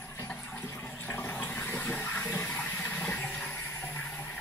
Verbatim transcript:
(no speech)